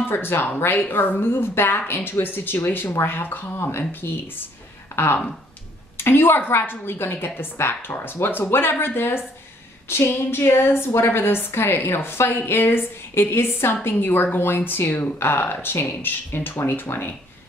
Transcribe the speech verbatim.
comfort zone, right? Or move back into a situation where I have calm and peace. Um, and you are gradually going to get this back, Taurus. What, so whatever this change is, whatever this kind of, you know, fight is, it is something you are going to uh, change in twenty twenty.